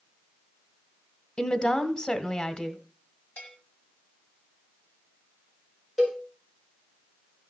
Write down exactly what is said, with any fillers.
In Madame, certainly I do.